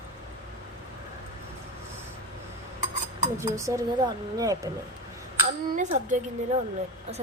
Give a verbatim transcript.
చూసారు కదా, అన్నీ అయిపోయినాయి. అన్నీ సబ్జా గింజలే ఉన్నాయి. అసలు